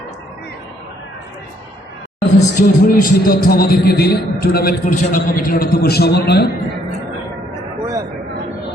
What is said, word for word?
চৌধুরী সেই তথ্য আমাদেরকে দিলেন। টুর্নামেন্ট পরিচালনা কমিটির অন্যতম সমন্বয়ক